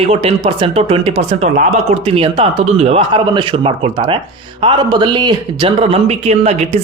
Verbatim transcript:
ಈಗ ten percent twenty percent ಲಾಭ ಕೊಡ್ತೀನಿ ಅಂತ ಅಂಥದ್ದೊಂದು ವ್ಯವಹಾರವನ್ನು ಶುರು ಮಾಡ್ಕೊಳ್ತಾರೆ. ಆರಂಭದಲ್ಲಿ ಜನರ ನಂಬಿಕೆಯನ್ನು ಗಿಟ್ಟಿಸಿ